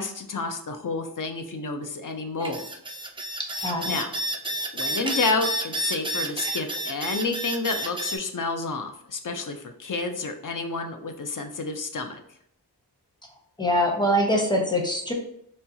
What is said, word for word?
to toss the whole thing if you notice any mold. Now, when in doubt, it's safer to skip anything that looks or smells off, especially for kids or anyone with a sensitive stomach. Yeah, well, I guess that's extreme.